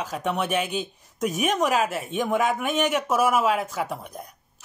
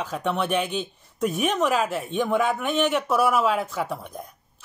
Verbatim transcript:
खत्म हो जाएगी। तो ये मुराद है, ये मुराद नहीं है कि कोरोना वायरस खत्म हो जाए।